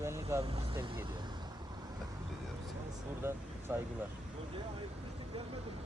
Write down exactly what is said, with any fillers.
Güvenlik abimizi tebrik ediyorum. Tebrik ediyoruz. Burada saygılar.